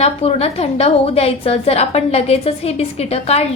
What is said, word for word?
पूर्ण थंड होऊ द्यायचं. जर आपण लगेचच हे बिस्किटं काढली